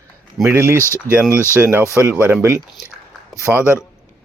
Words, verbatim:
middle east journalist Naufal വരമ്പിൽ, father